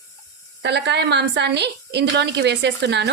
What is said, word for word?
తలకాయ మాంసాన్ని ఇందులోనికి వేసేస్తున్నాను.